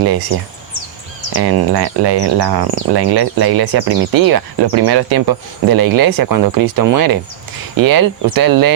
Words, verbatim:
iglesia, en la, la, la, la, iglesia, la iglesia primitiva, los primeros tiempos de la iglesia cuando Cristo muere. Y él, ustedes leen